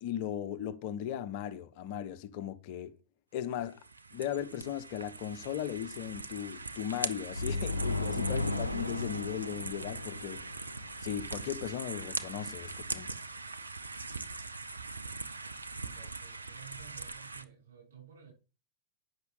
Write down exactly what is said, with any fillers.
y lo, lo pondría a Mario, a Mario, así como que, es más, debe haber personas que a la consola le dicen tu, tu Mario, así, así prácticamente ese nivel deben llegar porque sí, cualquier persona lo reconoce a este punto. Exacto, yo también considero que, sobre todo por el